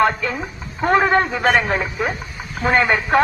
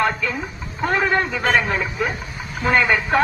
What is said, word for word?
கூடுதல் விவரங்களுக்கு முனைவர்